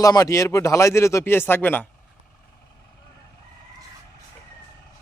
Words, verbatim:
মাটি এরপর ঢালাই দিলে তো পেঁয়াজ থাকবে না।